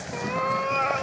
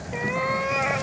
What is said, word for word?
(no speech)